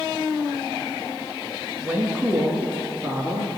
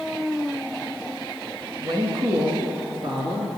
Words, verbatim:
When cool, bottle.